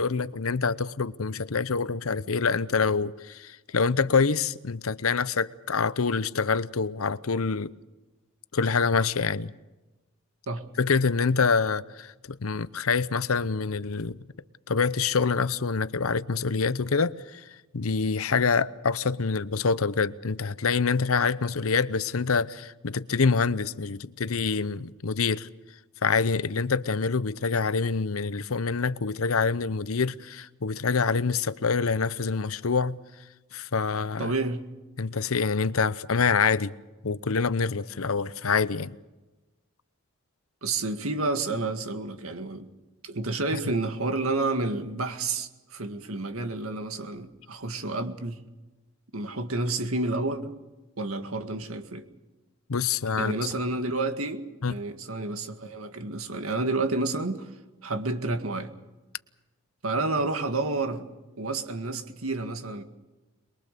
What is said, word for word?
يقول لك ان انت هتخرج ومش هتلاقي شغل ومش عارف ايه. لا، انت لو لو انت كويس انت هتلاقي نفسك على طول اشتغلت وعلى طول كل حاجة ماشية يعني. صح. فكرة ان انت تبقى م- خايف مثلا من ال... طبيعة الشغل نفسه، انك يبقى عليك مسؤوليات وكده، دي حاجة أبسط من البساطة بجد. انت هتلاقي ان انت فعلا عليك مسؤوليات، بس انت بتبتدي مهندس مش بتبتدي مدير. فعادي اللي انت بتعمله بيتراجع عليه من من اللي فوق منك، وبيتراجع عليه من المدير، وبيتراجع عليه من السبلاير اللي هينفذ المشروع. ف طبيعي. انت سي يعني انت في امان عادي، وكلنا بنغلط في الاول فعادي يعني. بس في بقى أسئلة أسأله لك يعني مهم. أنت شايف إن حوار اللي أنا أعمل بحث في ال- في المجال اللي أنا مثلا أخشه قبل ما أحط نفسي فيه من الأول، ولا الحوار ده مش هيفرق؟ بص انا يعني مثلا أنا دلوقتي، مم. يعني ثواني بس أفهمك السؤال. يعني أنا دلوقتي مثلا حبيت تراك معين، فهل أنا أروح أدور وأسأل ناس كتيرة مثلا